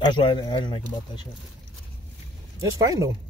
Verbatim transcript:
That's what I, I didn't like about that shit. It's fine though.